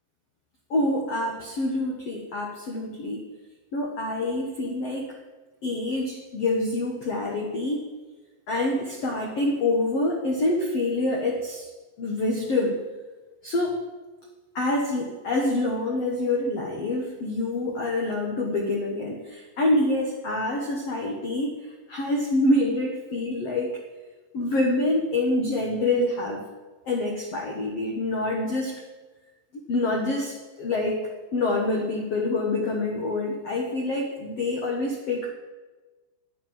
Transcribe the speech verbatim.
Oh, absolutely, absolutely. No, I feel like age gives you clarity, and starting over isn't failure, it's wisdom. So, as as long as you're alive, you are allowed to begin again. And yes, our society has made it feel like women in general have an expiry date, not just not just like normal people who are becoming old. I feel like they always pick